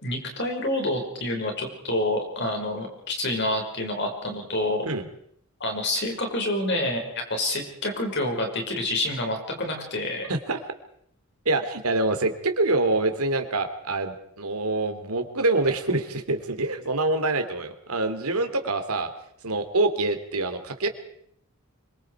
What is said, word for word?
肉体労働っていうのはちょっと、あの、きついなっていうのがあったのと、うん。あの、性格上ね、やっぱ接客業ができる自信が全くなくて、いや、いやでも接客業も別になんか、あの、僕でもできるし、別にそんな問題ないと思うよ。あの、自分とかはさ、その、オーケーっていうあの、かけ